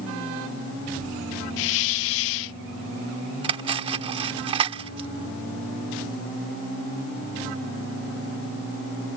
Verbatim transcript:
(no speech)